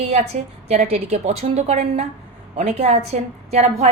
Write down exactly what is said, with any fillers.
এই আছে যারা টেডিকে পছন্দ করেন না, অনেকে আছেন যারা ভয়